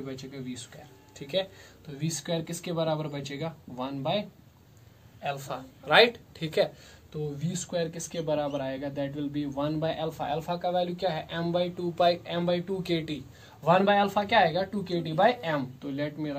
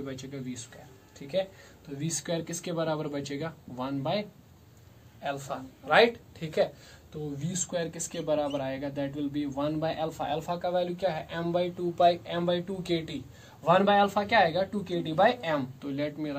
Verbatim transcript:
बचेगा we square, ठीक है। तो वी स्क्वायर किसके बराबर बचेगा, वन बाय अल्फा, राइट, ठीक है। तो वी स्क्वायर किसके बराबर आएगा, that will be one by alpha. Alpha का वैल्यू क्या है, M by two by M by two के टी। वन बाय अल्फा क्या आएगा, टू के टी बाई एम। तो लेट मी